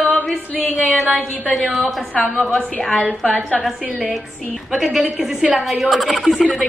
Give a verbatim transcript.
So, obviously, ngayon nakikita nyo, kasama ko si Alpha, tsaka si Lexi. Magkagalit kasi sila ngayon, kaya sila nag